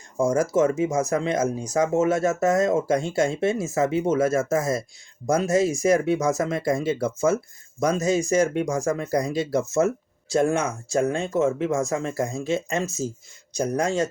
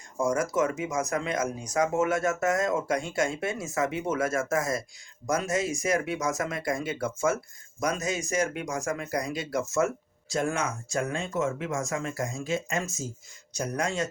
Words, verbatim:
औरत को अरबी भाषा में अल-निसा बोला जाता है और कहीं-कहीं पे निसा भी बोला जाता है। बंद है इसे अरबी भाषा में कहेंगे गफ़्फ़ल। बंद है इसे अरबी भाषा में कहेंगे गफ़्फ़ल। चलना, चलने को अरबी भाषा में कहेंगे एमसी। चलना या